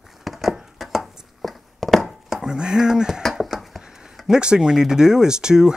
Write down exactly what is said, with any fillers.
And then next thing we need to do is to